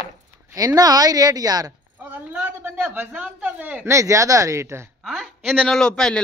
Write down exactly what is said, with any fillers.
इन्ना high rate यार अल्लाह दे बंदे वजन तो वे नहीं ज्यादा रेट है हां इन दिनों लो पहले